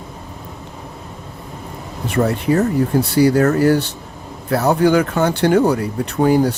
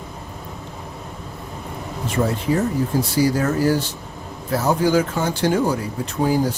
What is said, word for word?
is right here. You can see there is valvular continuity between the